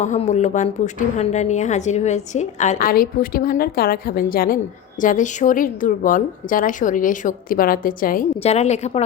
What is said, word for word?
মহামূল্যবান পুষ্টি ভাণ্ডার নিয়ে হাজির হয়েছি। আর আর এই পুষ্টি ভাণ্ডার কারা খাবেন জানেন? যাদের শরীর দুর্বল, যারা শরীরে শক্তি বাড়াতে চায়, যারা লেখাপড়া